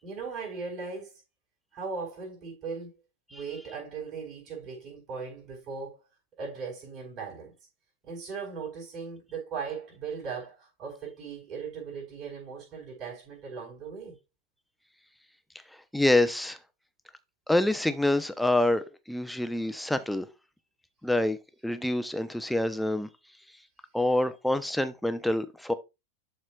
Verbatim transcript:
You know, I realize how often people wait until they reach a breaking point before addressing imbalance. Instead of noticing the quiet buildup of fatigue, irritability, and emotional detachment along the way. Yes, early signals are usually subtle, like reduced enthusiasm or constant mental fog.